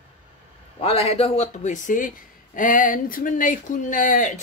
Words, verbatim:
فوالا هذا هو الطبيسي. آه نتمنى يكون